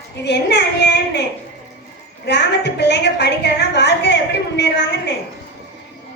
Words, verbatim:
இது என்ன அநியாயம்னு. கிராமத்து பிள்ளைங்க படிக்கலன்னா வாழ்க்கையில எப்படி முன்னேறுவாங்கன்னு